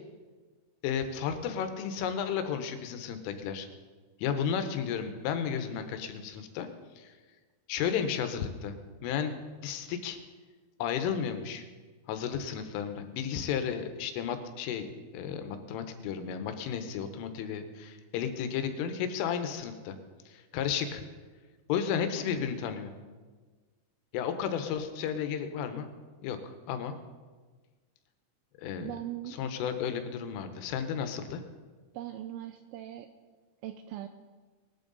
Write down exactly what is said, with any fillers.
e, farklı farklı insanlarla konuşuyor bizim sınıftakiler. Ya bunlar kim diyorum. Ben mi gözümden kaçırdım sınıfta? Şöyleymiş hazırlıkta. Mühendislik ayrılmıyormuş hazırlık sınıflarında. Bilgisayarı işte mat şey e, matematik diyorum ya, makinesi, otomotivi, elektrik, elektronik hepsi aynı sınıfta. Karışık. O yüzden hepsi birbirini tanıyor. Ya o kadar sosyalliğe gerek var mı? Yok. Ama e, Ben sonuç olarak öyle bir durum vardı. Sende nasıldı? ben üniversiteye ek